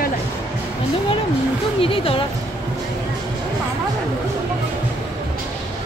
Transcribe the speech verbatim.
嚟，人哋我都唔中意呢度啦。媽媽都唔中意。